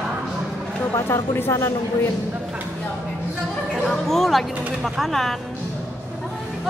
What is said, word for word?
Tuh pacarku di sana nungguin. Dan aku lagi nungguin makanan.